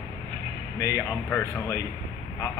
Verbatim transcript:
Me, I'm personally, I,